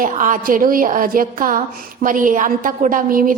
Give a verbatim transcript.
ఆ చెడు యొక్క మరి అంతా కూడా మీ మీద